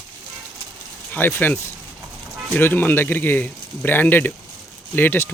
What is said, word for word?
hi friends, ఈరోజు మన దగ్గరికి బ్రాండెడ్ లేటెస్ట్